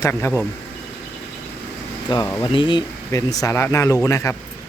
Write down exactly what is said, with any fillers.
ท่านครับผมก็วันนี้เป็นสาระน่ารู้นะครับ